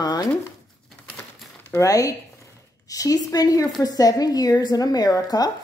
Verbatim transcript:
on, right? She's been here for seven years in America.